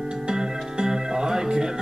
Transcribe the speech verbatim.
I can't